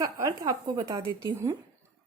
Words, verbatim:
का अर्थ आपको बता देती हूँ।